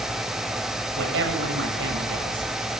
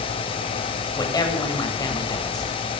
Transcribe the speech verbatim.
what everyone in my family does.